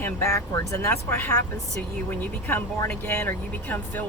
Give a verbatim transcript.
him backwards. And that's what happens to you when you become born again or you become filled